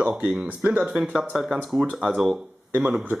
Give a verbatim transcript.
Auch gegen Splinter Twin klappt es halt ganz gut. Also immer eine gute